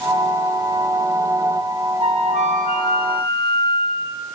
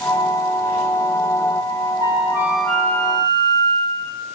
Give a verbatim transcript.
(no speech)